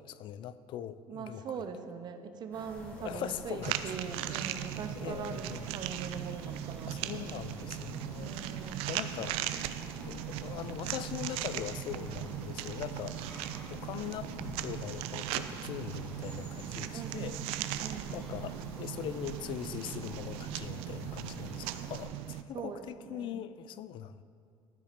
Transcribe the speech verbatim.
ですかね、納豆。まあそうですよね。一番多分安いし、昔からある感じのものだったな。そうなんですよね。なんかあの私の中ではそうなんですよ。なんかおかみ納豆がやっぱりキュウリみたいな感じで、なんかそれに追随するものたちみたいな感じなんですけど、全国的にそうなんです。